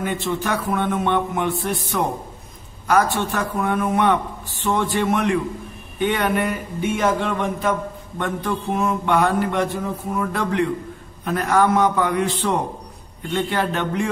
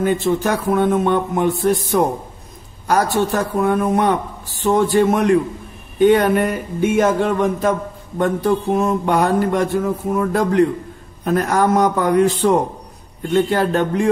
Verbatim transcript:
અને ચોથા ખૂણાનું માપ મળશે સો। આ ચોથા ખૂણાનું માપ સો જે મળ્યું એ અને ડી આગળ બનતા બનતો ખૂણો બહારની બાજુનો ખૂણો ડબલ્યુ અને આ માપ આવ્યું સો, એટલે કે આ ડબલ્યુ